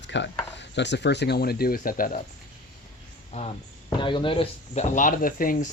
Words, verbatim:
cut. So that's the first thing I want to do is set that up. Um, now you'll notice that a lot of the things